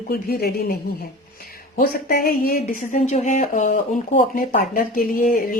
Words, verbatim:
बिल्कुल भी रेडी नहीं है। हो सकता है ये डिसीजन जो है उनको अपने पार्टनर के लिए